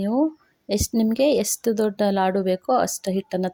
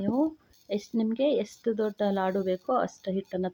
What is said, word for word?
ನೀವು ಎಷ್ಟು ನಿಮಗೆ ಎಷ್ಟು ದೊಡ್ಡ ಲಾಡು ಬೇಕೋ ಅಷ್ಟು ಹಿಟ್ಟನ್ನು